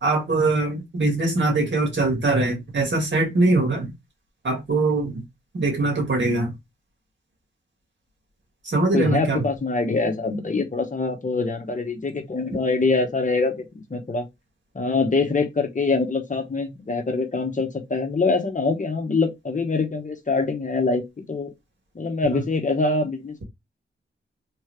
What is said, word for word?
आप बिजनेस ना देखे और चलता रहे, ऐसा सेट नहीं होगा। आपको देखना तो पड़ेगा। समझ रहे कोई हो है मैं क्या। आपके पास में आइडिया ऐसा? आप बताइए, थोड़ा सा आप जानकारी दीजिए कि कौन सा आइडिया ऐसा रहेगा कि इसमें थोड़ा देख रेख करके या मतलब साथ में रह करके काम चल सकता है। मतलब ऐसा ना हो कि हाँ मतलब अभी मेरे क्योंकि स्टार्टिंग है लाइफ की, तो मतलब मैं अभी हाँ, से एक ऐसा बिजनेस